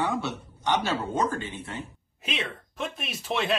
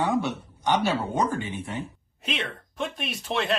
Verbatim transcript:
But I've never ordered anything. Here, put these toy hats